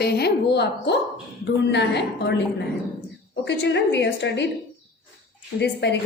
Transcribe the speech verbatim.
हैं वो आपको ढूंढना है और लिखना है। Okay children, we have studied this paragraph.